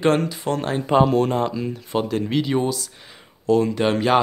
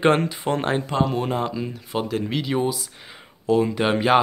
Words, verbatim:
von ein paar Monaten von den Videos und ähm, ja,